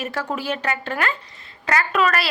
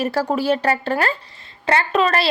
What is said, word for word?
இருக்கக்கூடிய டிராக்டருங்க. டிராக்டரோட